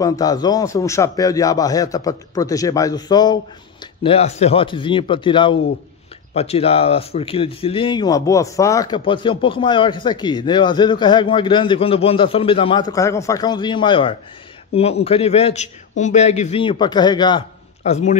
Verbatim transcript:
espantar as onças, um chapéu de aba reta para proteger mais o sol, né? A serrotezinho para tirar o para tirar as forquilhas de seringa, uma boa faca, pode ser um pouco maior que essa aqui, né? Às vezes eu carrego uma grande, quando eu vou andar só no meio da mata, eu carrego um facãozinho maior. Um, um canivete, um bagzinho para carregar as munições